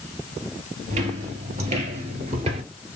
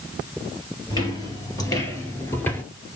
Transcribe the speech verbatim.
(no speech)